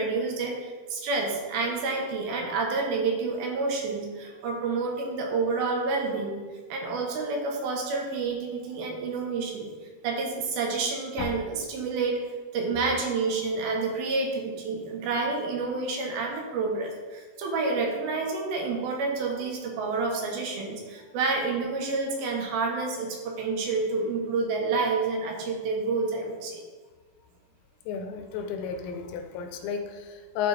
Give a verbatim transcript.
reduce their stress, anxiety, and other negative emotions, or promoting the overall well-being, and also like a foster creativity and innovation. That is, suggestion can stimulate the imagination and the creativity, driving innovation and the progress. So by recognizing the importance of these, the power of suggestions, where individuals can harness its potential to improve their lives and achieve their goals, I would say. Yeah, I totally agree with your points. Like, uh,